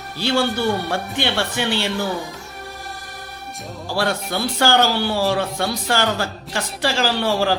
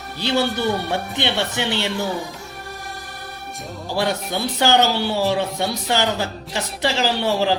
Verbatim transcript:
ಈ ಒಂದು ಮದ್ಯ ವ್ಯಸನೆಯನ್ನು ಅವರ ಸಂಸಾರವನ್ನು, ಅವರ ಸಂಸಾರದ ಕಷ್ಟಗಳನ್ನು, ಅವರ